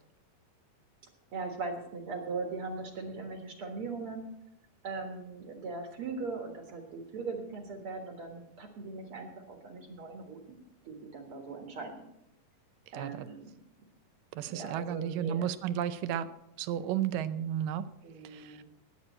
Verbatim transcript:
Ja, ich weiß es nicht. Also die haben da ständig irgendwelche Stornierungen ähm, der Flüge und dass halt die Flüge gecancelt werden und dann packen die nicht einfach auf irgendwelche neuen Routen, die sie dann da so entscheiden. Ja, das Ähm, das ist ja, also ärgerlich und da die, muss man gleich wieder so umdenken, ne? mhm.